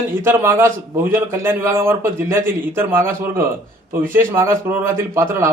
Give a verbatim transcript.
इतर मागास बहुजन कल्याण विभागामार्फत जिल्ह्यातील इतर मागासवर्ग व विशेष मागास प्रवर्गातील पात्र